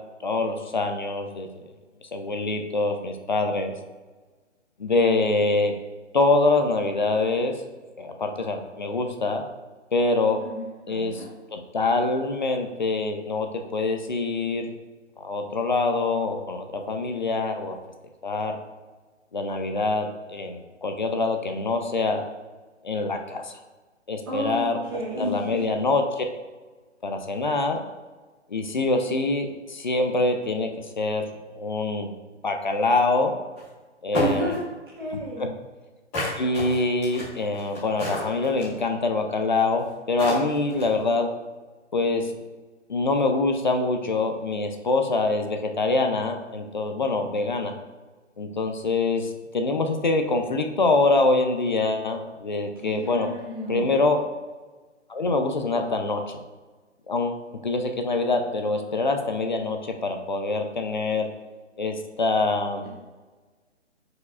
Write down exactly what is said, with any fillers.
todos los años, desde mis abuelitos, mis padres, de todas las navidades, que aparte, o sea, me gusta, pero es totalmente, no te puedes ir a otro lado, o con otra familia, o a festejar la Navidad en cualquier otro lado que no sea en la casa. Esperar hasta la Ok. medianoche para cenar y sí o sí siempre tiene que ser un bacalao. eh, y eh, bueno, a la familia le encanta el bacalao, pero a mí la verdad pues no me gusta mucho. Mi esposa es vegetariana, entonces, bueno, vegana. Entonces tenemos este conflicto ahora hoy en día de que, bueno, primero, a mí no me gusta cenar tan noche, aunque yo sé que es Navidad, pero esperar hasta medianoche para poder tener esta